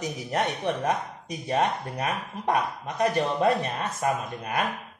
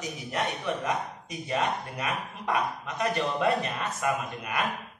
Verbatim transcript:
tingginya itu adalah tiga dengan empat. Maka jawabannya sama dengan